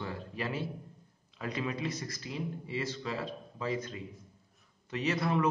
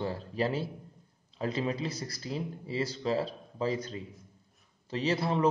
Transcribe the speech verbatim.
Square, यानी ultimately sixteen A square by three. तो ये था हम लोग